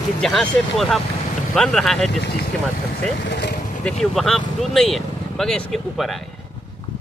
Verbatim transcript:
कि जहाँ से पौधा बन रहा है जिस चीज़ के माध्यम से, देखिए वहाँ दूध नहीं है मगर इसके ऊपर आए।